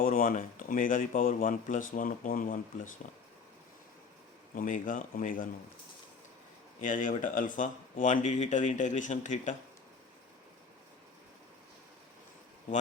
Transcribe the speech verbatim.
Power one है तो omega की power one plus one upon one plus one omega omega naught. ये आ जाएगा बेटा अल्फा वन डी थीटा की इंटीग्रेशन थीटा